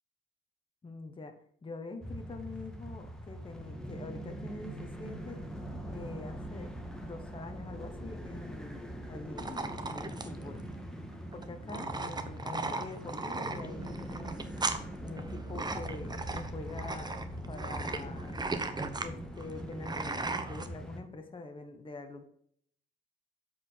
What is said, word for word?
Mm, ya, yo había inscrito a mi hijo que, ten- que ahorita tiene diecisiete, eh, hace dos años, algo así, en, al, al fútbol. Porque acá eh, hay una serie de colegios y hay un, un equipo que, que juega para este, Benavides, que es la- una empresa de, ben- de